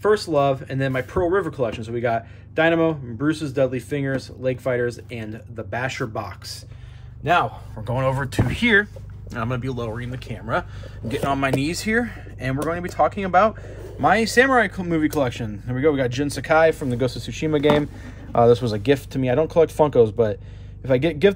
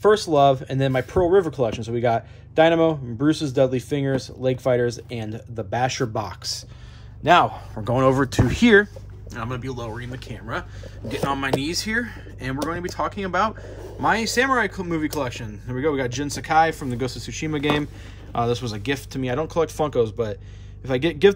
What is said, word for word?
First Love, and then my Pearl River collection. So we got Dynamo, Bruce's Deadly Fingers, Lake Fighters, and the Basher box. Now, we're going over to here, and I'm going to be lowering the camera, I'm getting on my knees here, and we're going to be talking about my samurai movie collection. Here we go. We got Jin Sakai from the Ghost of Tsushima game. Uh, this was a gift to me. I don't collect Funkos, but if I get gift